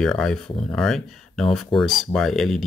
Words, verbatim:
your iPhone. All right. Now, of course, by L E D